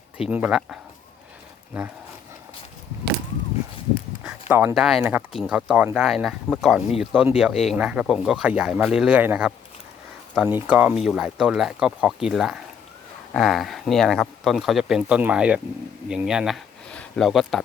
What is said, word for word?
ทิ้งไปละนะตอนได้นะครับกิ่งเขาตอนได้นะเมื่อก่อนมีอยู่ต้นเดียวเองนะแล้วผมก็ขยายมาเรื่อยๆนะครับตอนนี้ก็มีอยู่หลายต้นแล้วก็พอกินละอ่าเนี่ยนะครับต้นเขาจะเป็นต้นไม้แบบอย่างเงี้ยนะเราก็ตัด